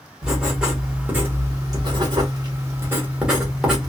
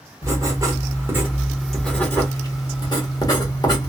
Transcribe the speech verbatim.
(no speech)